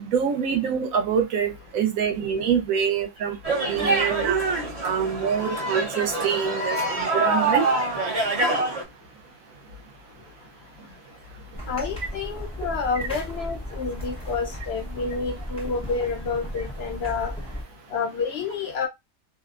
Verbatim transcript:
do we do about it? Is there any way from opinion uh, uh, more consciously in this environment? I think uh, awareness is the first step. We need to aware about it and uh, uh, really uh,